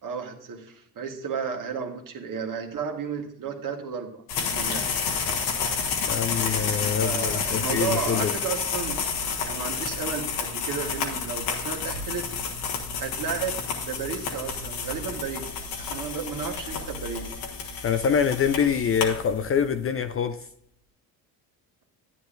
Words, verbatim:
اه واحد صفر. فلسه بقى هيلعب ماتش الاياب، هيتلعب يوم اللي هو التلات والاربع. يا عم يلا التوفيق الموضوع لكله. اعتقد اصلا يعني ما عنديش امل قد كده، لان لو برشلونه تحتلت هتلاعب بباريس اصلا، غالبا باريس. احنا ما ما نعرفش نكسب باريس. انا سامع ان ديمبلي خ- خرب الدنيا خالص.